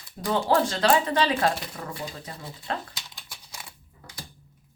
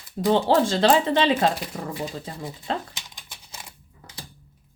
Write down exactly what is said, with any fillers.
До... Отже, давайте далі карти про роботу тягнути, так?